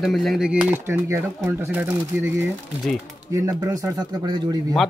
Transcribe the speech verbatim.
मिल जाएंगे। देखिए ये स्टैंड की आइटम कॉन्ट्रास्ट आइटम होती है। देखिए जी ये नब्बे साढ़े सात का पड़ेगा जोड़ी भी।